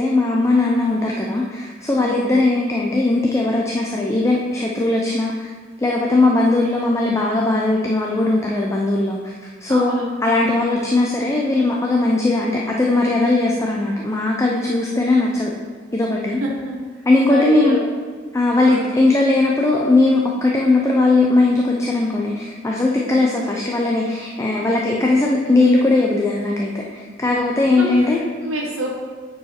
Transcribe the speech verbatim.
మా అమ్మ నాన్న ఉంటారు కదా, సో వాళ్ళిద్దరు ఏంటంటే ఇంటికి ఎవరు వచ్చినా సరే, ఈవెన్ శత్రువులు వచ్చినా లేకపోతే మా బంధువుల్లో మమ్మల్ని బాగా బాధ పెట్టిన వాళ్ళు కూడా ఉంటారు కదా బంధువుల్లో. సో అలాంటి వాళ్ళు వచ్చినా సరే వీళ్ళు బాగా మంచిగా అంటే అతిథి మర్యాదలు చేస్తారనమాట. మాకు అది చూస్తేనే నచ్చదు, ఇదొకటి. అండ్ ఇంకోటి మేము వాళ్ళు ఇంట్లో లేనప్పుడు మేము ఒక్కటే ఉన్నప్పుడు వాళ్ళు మా ఇంట్లోకి వచ్చారనుకోండి, అసలు తిక్కలేస్తారు ఫస్ట్ వాళ్ళని. వాళ్ళకి కనీసం నీళ్ళు కూడా ఇవ్వదు కదా నాకైతే. కాకపోతే ఏంటంటే